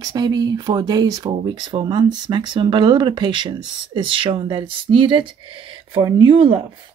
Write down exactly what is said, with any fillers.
maybe four days, four weeks, four months maximum, but a little bit of patience is shown that it's needed for new love.